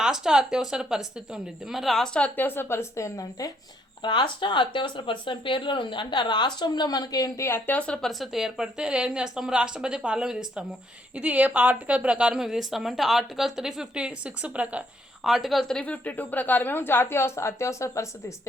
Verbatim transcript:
రాష్ట్ర అత్యవసర పరిస్థితి ఉండిద్ది. మరి రాష్ట్ర అత్యవసర పరిస్థితి ఏంటంటే రాష్ట్ర అత్యవసర పరిస్థితి పేరులో ఉంది. అంటే ఆ రాష్ట్రంలో మనకేంటి అత్యవసర పరిస్థితి ఏర్పడితే ఏం చేస్తాము, రాష్ట్రపతి పాలన విధిస్తాము. ఇది ఏ ఆర్టికల్ ప్రకారం విధిస్తాము అంటే ఆర్టికల్ త్రీ ఫిఫ్టీ సిక్స్ ప్రకారం ఆర్టికల్ త్రీ ఫిఫ్టీ టూ ప్రకారమేమో జాతీయ అత్యవసర పరిస్థితి ఇస్తే